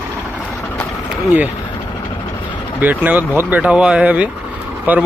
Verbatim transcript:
ये बैठने को तो बहुत बैठा हुआ है अभी, पर